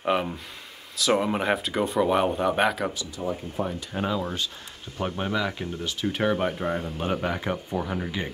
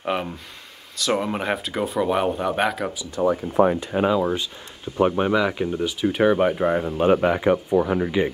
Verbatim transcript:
Um, so I'm gonna have to go for a while without backups until I can find ten hours to plug my Mac into this two terabyte drive and let it back up four hundred gigs.